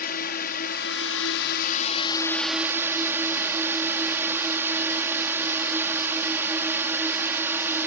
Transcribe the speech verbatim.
(no speech)